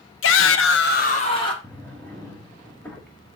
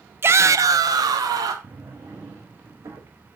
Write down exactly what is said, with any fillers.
Get him!